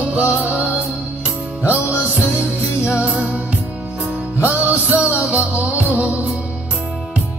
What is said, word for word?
Allah setia, Allah salah